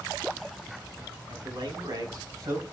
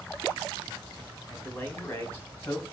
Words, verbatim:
After laying your eggs, soak